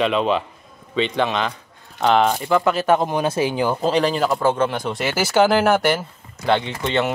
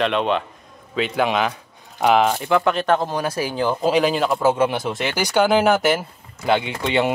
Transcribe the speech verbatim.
dalawa. Wait lang ha. Uh, ipapakita ko muna sa inyo kung ilan yung nakaprogram na susi. Ito yung scanner natin. Lagi ko yung